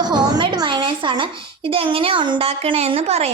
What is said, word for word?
Home made mayonnaise ആണ്. ഇതെങ്ങനെ ഉണ്ടാക്കണമെന്ന് പറയാം.